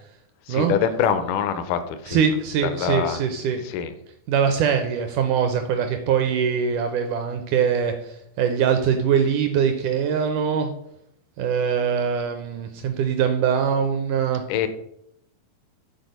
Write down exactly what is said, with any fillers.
Sì, da no? Dan Brown, no? L'hanno fatto il Sì, film. sì, sì, sì, Dalla... sì. Sì, Dalla serie famosa, quella che poi aveva anche eh, gli altri due libri che erano ehm, sempre di Dan Brown. e